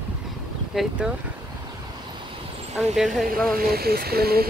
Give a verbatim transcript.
এই তো আমি বের হয়ে গেলাম, আমি মেয়েকে স্কুলে নিয়ে